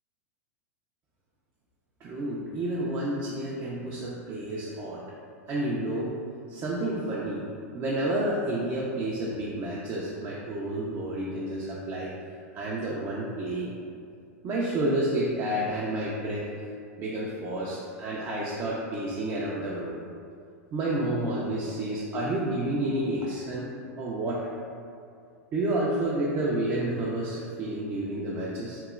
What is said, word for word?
True, even one chair can push a player's art. And you know, something funny, whenever India plays a big matches, my whole body tenses up like I am the one playing. My shoulders get tired and my breath becomes fast and I start pacing around the room. My mom always says, "Are you giving any exam or what?" Do you also get the weird nervous feeling during the matches?